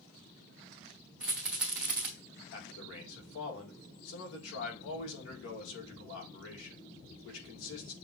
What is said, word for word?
After the rains have fallen, some of the tribe always undergo a surgical operation, which consists